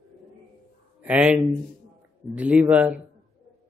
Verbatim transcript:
and deliver